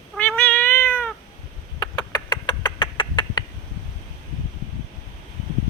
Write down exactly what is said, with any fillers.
(no speech)